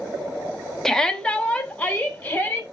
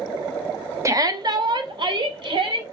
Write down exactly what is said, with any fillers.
ten dollars? Are you kidding?